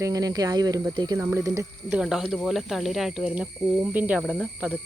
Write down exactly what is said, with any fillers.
ഇങ്ങനെയൊക്കെ ആയി വരുമ്പോഴത്തേക്ക് നമ്മളിതിൻ്റെ ഇത് കണ്ടോ ഇതുപോലെ തളിരായിട്ട് വരുന്ന കൂമ്പിൻ്റെ അവിടെ നിന്ന് പതുക്കെ